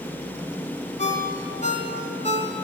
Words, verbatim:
(no speech)